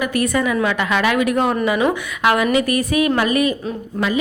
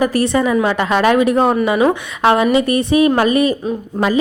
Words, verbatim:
తీసాను అనమాట. హడావిడిగా ఉన్నాను, అవన్నీ తీసి మళ్ళీ మళ్ళీ